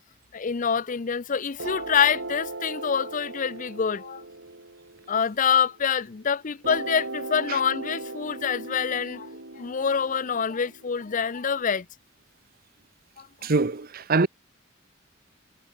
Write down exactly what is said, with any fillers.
in North Indian. So if you try these things also, it will be good. Uh, the pe- the people there prefer non-veg foods as well, and moreover non-veg foods than the veg. True. I mean,